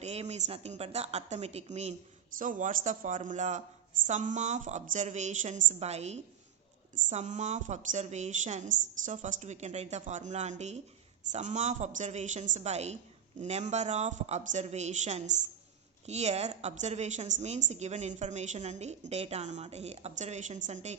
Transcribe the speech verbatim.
M is nothing but the arithmetic mean. So what's the formula? Sum of observations by sum of observations. So first we can write the formula and the sum of observations by number of observations. Here observations means given information and the data anamata. Observations ante